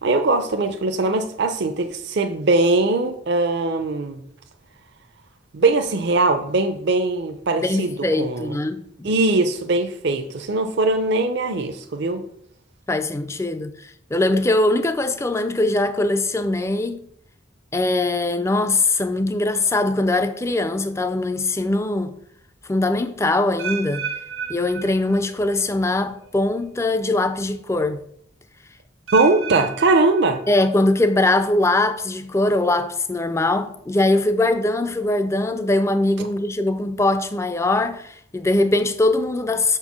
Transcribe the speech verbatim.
Aí eu gosto também de colecionar, mas assim, tem que ser bem, ahn, bem assim, real, bem, bem Bem parecido feito, com né? isso, bem feito. Se não for, eu nem me arrisco, viu? Faz sentido. Eu lembro que a única coisa que eu lembro que eu já colecionei é, nossa, muito engraçado. Quando eu era criança, eu tava no ensino fundamental ainda, e eu entrei numa de colecionar ponta de lápis de cor. Ponta? Caramba! É, quando quebrava o lápis de cor ou lápis normal. E aí eu fui guardando, fui guardando. Daí uma amiga um dia chegou com um pote maior. E de repente todo mundo da